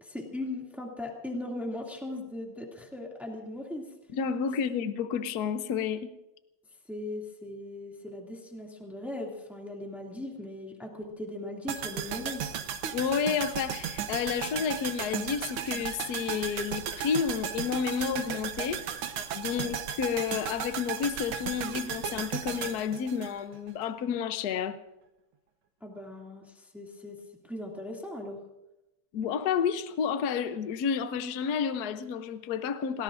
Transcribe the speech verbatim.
C'est une, enfin, t'as énormément de chance de- d'être euh, à l'île Maurice. J'avoue que j'ai eu beaucoup de chance, oui. C'est, c'est, c'est la destination de rêve. Enfin, il y a les Maldives, mais à côté des Maldives, il y a l'île Maurice. Oui, enfin, euh, la chose avec les Maldives, c'est que c'est, les prix ont énormément augmenté. Donc, euh, avec Maurice, tout le monde dit, bon, c'est un peu comme les Maldives, mais un, un peu moins cher. Ah ben, c'est c'est- c'est plus intéressant alors. Bon, enfin, oui, je trouve, enfin, je, enfin, je suis jamais allée aux Maldives, donc je ne pourrais pas comparer.